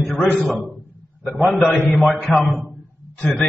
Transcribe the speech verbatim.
Jerusalem, that one day he might come to thee